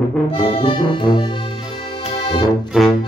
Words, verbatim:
(no speech)